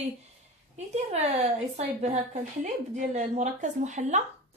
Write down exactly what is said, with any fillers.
يدير يصايب هكا الحليب ديال المركز المحلى